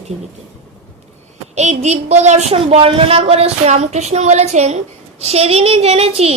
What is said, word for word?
পৃথিবীতে। এই দিব্য দর্শন বর্ণনা করে শ্রীরামকৃষ্ণ বলেছেন, সেদিনই জেনেছি